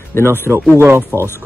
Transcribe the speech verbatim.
del nostro Ugo Fosco.